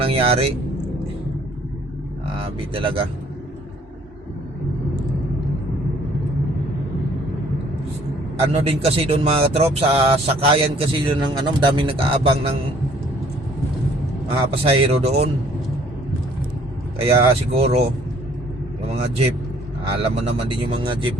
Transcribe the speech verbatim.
nangyari. Abi talaga. Ano din kasi doon mga katrop, sa sakayan kasi doon ng ano, daming nag-aabang ng mga pasahero doon. Kaya siguro yung mga jeep, alam mo naman din yung mga jeep